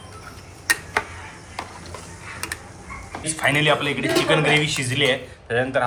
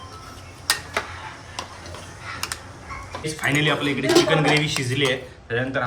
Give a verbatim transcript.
Finally आपल्या इकडे chicken gravy शिजली आहे. त्यानंतर